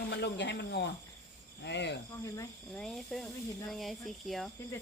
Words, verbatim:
มันลงอย่าให้มันงอเออมองเห็นไหมไหนเพิ่งไม่เห็นยังไงสีเขียวเห็นแต่